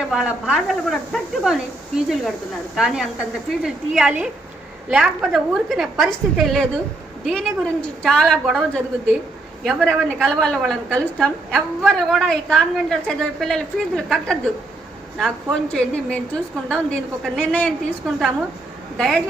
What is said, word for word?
వాళ్ళ బాధలు కూడా తట్టుకొని ఫీజులు కడుతున్నారు. కానీ అంతంత ఫీజులు తీయాలి, లేకపోతే ఊరుకునే పరిస్థితి లేదు. దీని గురించి చాలా గొడవ జరుగుద్ది. ఎవరెవరిని కలవాలో వాళ్ళని కలుస్తాం. ఎవరు కూడా ఈ కాన్వెంట్లో చదివే పిల్లల ఫీజులు కట్టద్దు. నాకు ఫోన్ చేయండి, మేము చూసుకుంటాం, దీనికి ఒక నిర్ణయం తీసుకుంటాము. దయచేసి